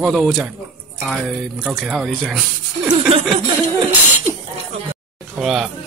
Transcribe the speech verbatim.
嗰個都好正，但係唔夠其他嗰啲正。好啦。